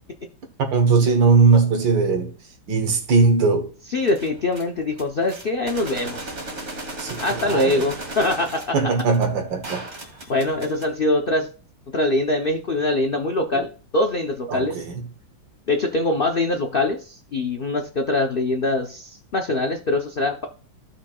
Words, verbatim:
Pues sí, no, una especie de instinto. Sí, definitivamente dijo, ¿sabes qué? Ahí nos vemos. Sí, Hasta claro. luego. Bueno, estas han sido otras, otra leyenda de México y una leyenda muy local, dos leyendas Ok. locales. De hecho, tengo más leyendas locales y unas que otras leyendas nacionales, pero eso será pa-